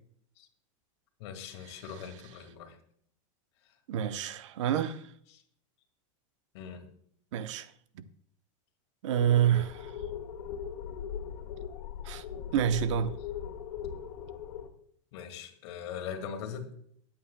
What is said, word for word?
ماشي ماشي، روح انت طيب واحد. ماشي انا. مم. ماشي. آه. ماشي دون. ماشي، آه اللعيب ده معتزل؟